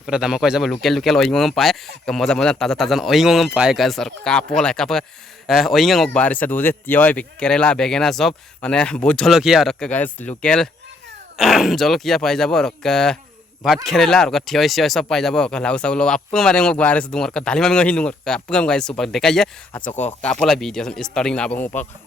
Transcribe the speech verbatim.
পুরা দামক হয়ে যাবে লোকেল লোকেল ওইং পায় মজা মজা তাজা তাজা ওইং পায় গাছ আর কাপল কাপ ওইং বাড়িছে দুধে তিয় কেরেলা বেগেনা সব মানে বহুত জলকীয়া রক্কা গাছ লোকেল জলকীয়া পাই যাব রক্কা ভাত খেৰেলা আৰু থিয় চিয় সব পাই যাব লাউ চাউল আপু মানে মোক বাৰিছে তোমাৰ দালি মামি হিন্দু আপু গাইছো দেখাইয়ে আচ্ছা কাপলা ভিডিও স্টার্টিং না